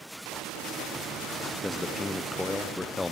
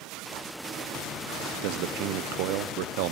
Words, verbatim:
Does the painted coil repel